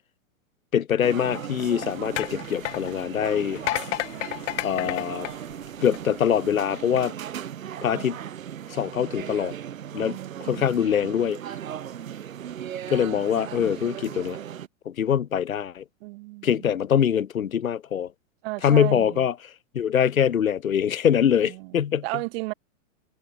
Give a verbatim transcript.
เป็นไปได้มากที่สามารถจะเก็บเกี่ยวพลังงานได้เอ่อเกือบจะตลอดเวลาเพราะว่าพระอาทิตย์ส่องเข้าถึงตลอดแล้วค่อนข้างรุนแรงด้วยก็เลยมองว่าเออธุรกิจตัวเนี้ยผมคิดว่ามันไปได้ อืเพียงแต่มันต้องมีเงินทุนที่มากพอ อาถ้าใช่ไม่พอก็อยู่ได้แค่ดูแลตัวเอง แค่นั้นเลย อืมแต่เอาจริงๆมัน